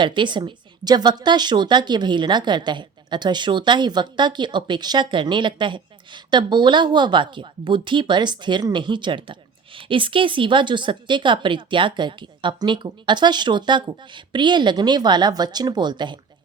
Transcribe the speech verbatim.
करते समय जब वक्ता श्रोता की अवहेलना करता है अथवा श्रोता ही वक्ता की उपेक्षा करने लगता है तब बोला हुआ वाक्य बुद्धि पर स्थिर नहीं चढ़ता। इसके सिवा जो सत्य का परित्याग करके अपने को अथवा श्रोता को प्रिय लगने वाला वचन बोलता है